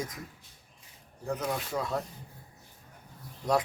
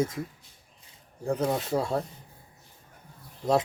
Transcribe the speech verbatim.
যাতে নষ্ট হয়। লাস্ট